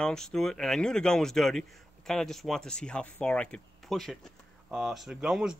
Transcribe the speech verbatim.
rounds through it, and I knew the gun was dirty. I kind of just wanted to see how far I could push it. Uh, so the gun was